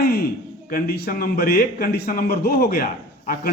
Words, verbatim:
Condition number एक, condition number दो हो गया।